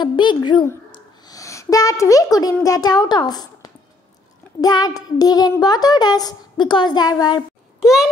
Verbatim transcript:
a big room that we couldn't get out of. That didn't bother us because there were plenty